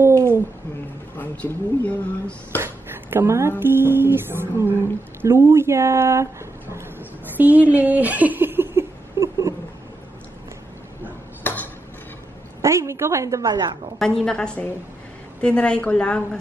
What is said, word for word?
Oh, ang sibuyas, kamatis, um, luya, sili. Ay, may kukwento pala ako. Kanina kasi, tinry ko lang